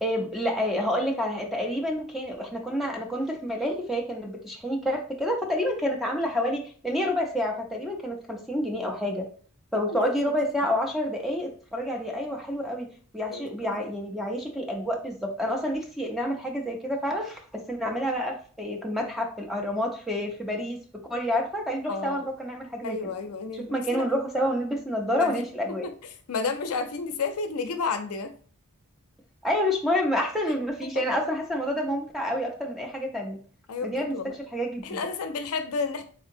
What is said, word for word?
آه، لا، هقول لك على تقريبا كان احنا كنا انا كنت في ملاهي، فهي كانت بتشحني كارت كده، فتقريبا كانت عامله حوالي، لان هي ربع ساعه، فتقريبا كانت خمسين جنيه او حاجه. فبتقعدي ربع ساعه او عشر دقائق تتفرجي عليه. ايوه حلو قوي. بيعيش بيع... يعني بيعيشك الاجواء بالظبط. انا اصلا نفسي نعمل حاجه زي كده فعلا، بس نعملها بقى في في المتحف، في الاهرامات، في في باريس، في كوريا. عارفه، تعالي نروح سوا، اه، نفكر نعمل حاجه زي ايوه كده. ايوه نشوف مكان نفسي. ونروح سوا ونلبس النضاره ما ونعيش الاجواء. ما دام مش عارفين نسافر نجيبها عندنا. ايوه مش مهم، احسن من ما فيش. انا اصلا حاسه الموضوع ده ممتع قوي اكتر من اي حاجه تانية. ايوه بدينا بجد والله. بنستكشف حاجات احنا جديده. اساسا بنحب